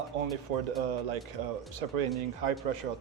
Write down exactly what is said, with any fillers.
only for the, uh, like uh, separating high pressure